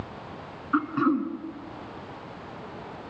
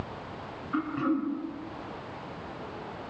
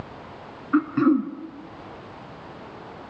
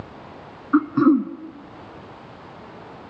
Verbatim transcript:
(no speech)